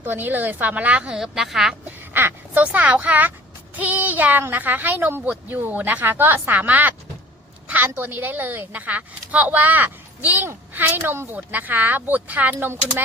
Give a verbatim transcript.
ตัวนี้เลยฟาร์มาล่าเฮิร์บนะคะอ่ะสาวๆคะที่ยังนะคะให้นมบุตรอยู่นะคะก็สามารถทานตัวนี้ได้เลยนะคะเพราะว่ายิ่งให้นมบุตรนะคะบุตรทานนมคุณแม่